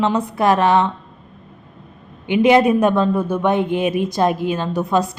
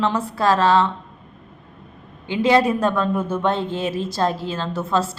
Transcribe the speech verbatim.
ನಮಸ್ಕಾರ. ಇಂಡಿಯಾದಿಂದ ಬಂದು ದುಬೈಗೆ ರೀಚ್ ಆಗಿ ನಂದು ಫಸ್ಟ್